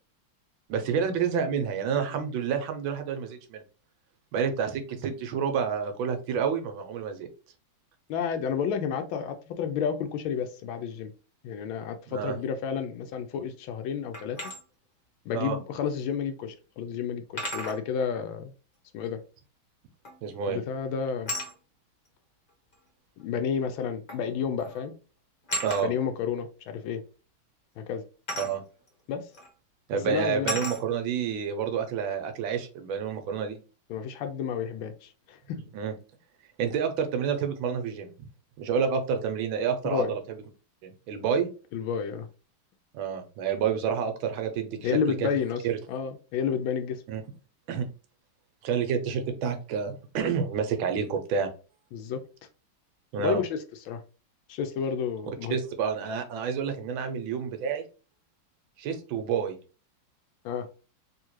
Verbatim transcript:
بس في ناس بتزهق منها، يعني انا الحمد لله الحمد لله لحد دلوقتي ما زهقتش منها. بقالي بتاع سكه ست شهور وباكلها كتير قوي، ما عمري ما زهقت. لا عادي، انا بقول لك انا قعدت قعدت فتره كبيره اكل كشري بس بعد الجيم. يعني انا قعدت فتره اه. كبيره فعلا، مثلا فوق شهرين او ثلاثه، بجيب اه. خلص الجيم اجيب كشري، خلص الجيم اجيب كشري، وبعد كده اسمه ايه ده، اسمه ايه؟ البتاع ده، بانيه مثلا باقي اليوم بقى، فاهم؟ بانيه اه. ومكرونه مش عارف ايه، هكذا. اه. بس بس لا لا البانيه لا، والمكرونه دي برضو اكله اكله عيش، البانيه والمكرونه دي. ما فيش حد ما بيحبهاش. مم. انت ايه اكتر تمرينه بتحب تتمرنها في الجيم؟ مش هقول لك اكتر تمرينه، ايه اكتر باي. عضله بتحب تتمرنها في الجيم؟ الباي. الباي اه. اه، ما هي الباي بصراحه اكتر حاجه بتديك هي اللي شكل كده في بتبين اصلا، التيشيرت. اه هي اللي بتبين الجسم. مم. خلي كده التيشيرت بتاعك ماسك عليك وبتاع. بالظبط. باي اه. وشيست الصراحه، الشيست برضو مهم. والشيست بقى، انا انا عايز اقول لك ان انا عامل اليوم بتاعي شيست وباي. اه